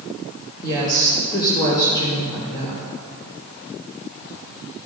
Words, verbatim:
Yes, this was genuine enough.